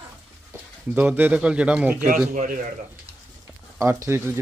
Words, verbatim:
ਦੁੱਧ ਇਹਦੇ ਕੋਲ ਜਿਹੜਾ ਮੌਕੇ ਤੇ ਅੱਠ ਲੀਟਰ